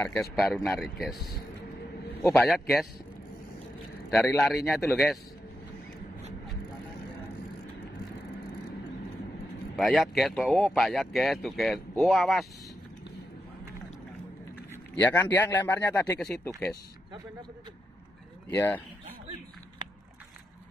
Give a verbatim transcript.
Marquez baru narik guys. Oh bayat guys. Dari larinya itu loh guys. Bayat guys. Oh bayat guys tuh guys. Oh awas. Ya kan dia ngelemparnya tadi ke situ guys. Ya.